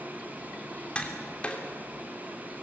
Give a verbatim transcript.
(no speech)